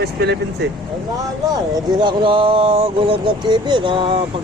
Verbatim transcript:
Philippines eh. Wala, hindi na ako nagulat ng T V na pag